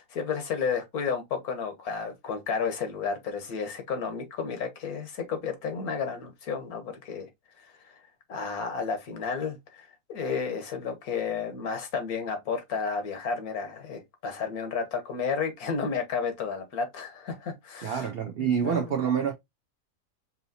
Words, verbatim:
Siempre se le descuida un poco, ¿no? Cua- Cuán caro es el lugar, pero si es económico, mira que se convierte en una gran opción, ¿no? Porque a, a la final eh, eso es lo que más también aporta a viajar, mira, eh, pasarme un rato a comer y que no me acabe toda la plata. Claro, claro. Y bueno, por lo menos